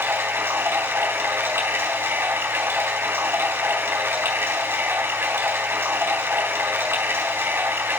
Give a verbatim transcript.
(no speech)